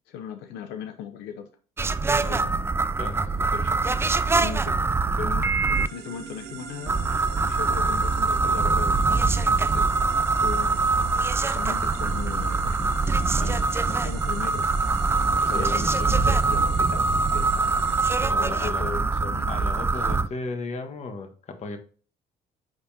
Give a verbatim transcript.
Son una página de remeras como cualquier otra. Claro, pero en ese momento no dijimos nada. Bien cerca. Bien cerca. trettiottocento. trettiottocento. Solo cualquiera. A las otras de ustedes, digamos, capaz que